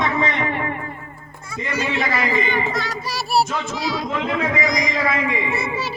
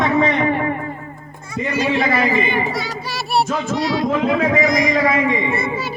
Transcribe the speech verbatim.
में देर नहीं लगाएंगे, जो झूठ बोलने में देर नहीं लगाएंगे।